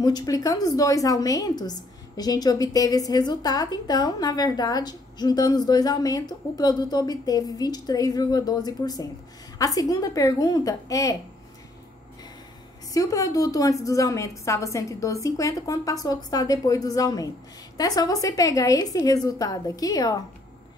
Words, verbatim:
Multiplicando os dois aumentos, a gente obteve esse resultado, então, na verdade, juntando os dois aumentos, o produto obteve vinte e três vírgula doze por cento. A segunda pergunta é, se o produto antes dos aumentos custava cento e doze vírgula cinquenta, quanto passou a custar depois dos aumentos? Então, é só você pegar esse resultado aqui, ó,